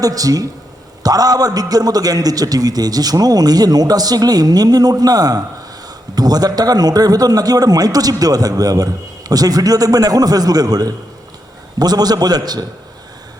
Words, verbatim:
দেখছি তারা আবার বিজ্ঞের মতো জ্ঞান দিচ্ছে টিভিতে যে শুনুন এই যে নোট আসছে এগুলো এমনি এমনি নোট না, দু হাজার টাকার নোটের ভেতর নাকি ওটা মাইক্রোচিপ দেওয়া থাকবে। আবার ওই সেই ভিডিও দেখবেন এখনও ফেসবুকে ঘুরে বসে বসে বোঝাচ্ছে।